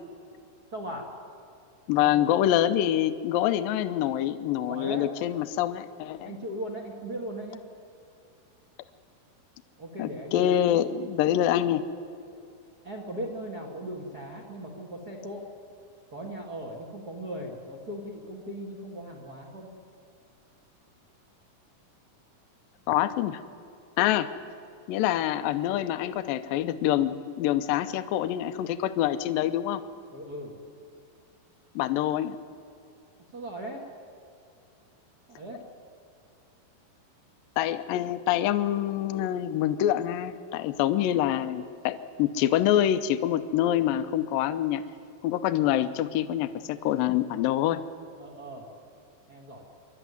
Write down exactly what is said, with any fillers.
sông à? Và gỗ lớn thì gỗ thì nó nổi nổi đấy. Được trên mặt sông đấy. Anh chịu luôn đấy, anh không biết luôn đấy nhé. Ok, okay. Tới lượt anh này. Em có biết nơi nào có đường xá nhưng mà không có xe cộ, có nhà ở nhưng không có người, có siêu thị công ty nhưng không có hàng hóa không? Có chứ nhỉ. À, nghĩa là ở nơi mà anh có thể thấy được đường đường xá xe cộ nhưng lại không thấy con người trên đấy đúng không? Ừ, ừ. Bản đồ anh. Sao giỏi đấy? Đấy. Tại anh tại em mường tượng ha, tại giống như là tại chỉ có nơi chỉ có một nơi mà không có nhà không có con người, trong khi có nhà cửa xe cộ là bản đồ thôi.